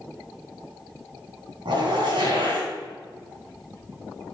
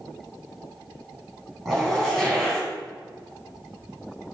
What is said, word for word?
(no speech)